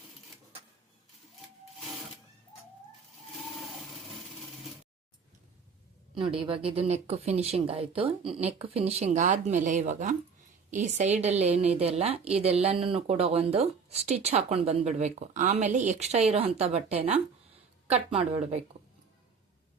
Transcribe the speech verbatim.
ನೋಡಿ, ಇವಾಗ ಇದು ನೆಕ್ ಫಿನಿಶಿಂಗ್ ಆಯಿತು. ನೆಕ್ ಫಿನಿಶಿಂಗ್ ಆದಮೇಲೆ ಇವಾಗ ಈ ಸೈಡಲ್ಲಿ ಏನಿದೆಯಲ್ಲ ಇದೆಲ್ಲನೂ ಕೂಡ ಒಂದು ಸ್ಟಿಚ್ ಹಾಕೊಂಡು ಬಂದುಬಿಡಬೇಕು. ಆಮೇಲೆ ಎಕ್ಸ್ಟ್ರಾ ಇರೋ ಅಂಥ ಬಟ್ಟೆನ ಕಟ್ ಮಾಡಿಬಿಡಬೇಕು.